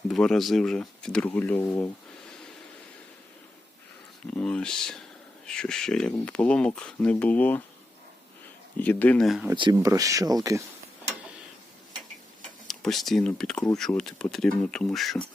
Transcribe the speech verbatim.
два рази вже відрегульовував. Ось, що ще, якби поломок не було. Єдине, оці бращалки постійно підкручувати потрібно, тому що